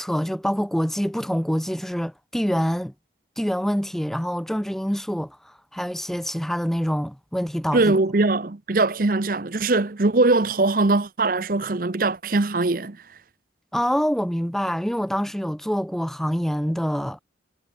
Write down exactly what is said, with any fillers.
策，就包括国际不同国际就是地缘地缘问题，然后政治因素，还有一些其他的那种问题导对，致。我比较比较偏向这样的，就是如果用投行的话来说，可能比较偏行业。哦，我明白，因为我当时有做过行研的，